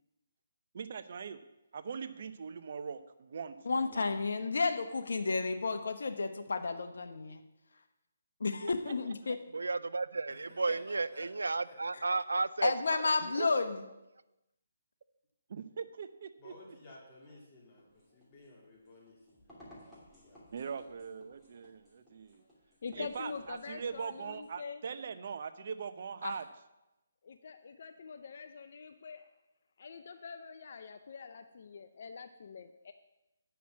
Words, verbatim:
Mister Ismail, I've only been to Olumo Rock once. One time, yeah. There the cooking there, but because you just pada logan yeah. Boya to ba there, boy, eyin eyin a a a Egbe ma blown. But what you have to listen now, because pay on reborn is. Iro pe In fact, atire bogon tẹ́lẹ̀ náà, atire bogon hard. Ìkan tí mo tẹ̀lé sọ ni wípé ẹni tó fẹ́ lórí àyàkúyà láti yẹ ẹ láti lẹ̀